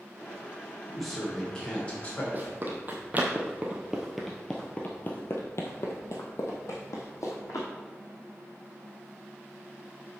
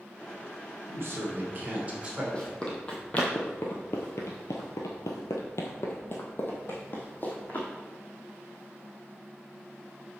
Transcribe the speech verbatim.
You certainly can't expect it.